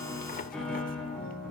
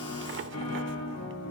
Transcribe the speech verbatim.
(no speech)